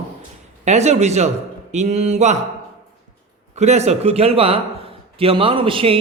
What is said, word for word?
as a result, 인과 그래서 그 결과 the amount of change